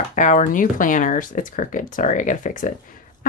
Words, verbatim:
our new planners. It's crooked. Sorry, I got to fix it.